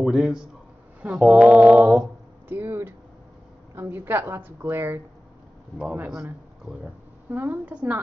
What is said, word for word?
Oh, it is. Oh. Dude. Um, you've got lots of glare. Mom you might wanna... glare. My mom does not.